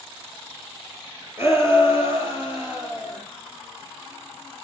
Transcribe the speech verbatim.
(no speech)